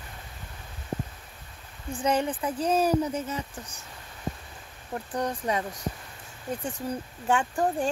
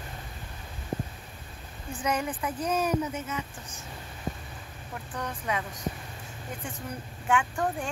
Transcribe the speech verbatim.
Israel está lleno de gatos por todos lados. Este es un gato de